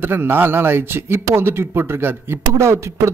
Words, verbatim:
நாலு நாள் ஆயிடுச்சு. இப்போ வந்து ட்வீட் போட்டிருக்காரு. இப்போ கூட அவர் ட்வீட்